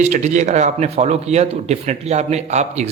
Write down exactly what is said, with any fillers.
strategy अगर आपने follow किया तो डेफिनेटली आपने आप